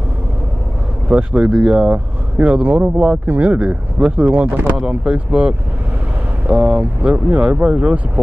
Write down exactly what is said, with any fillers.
especially the uh, you know, the motovlog community, especially the ones I found on Facebook. Um, you know, everybody's really supportive.